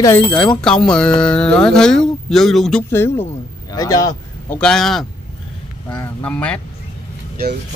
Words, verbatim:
Đây để mất công mà nói thiếu dư luôn chút xíu luôn rồi. Thấy chưa? Ok ha. Là năm mét dư.